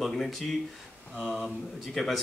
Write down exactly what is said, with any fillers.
बघण्याची जी कॅपॅसिटी